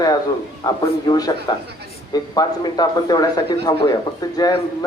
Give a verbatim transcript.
अजून आपण घेऊ शकता. एक पाच मिनिटं आपण तेवढ्यासाठी थांबूया. फक्त ज्या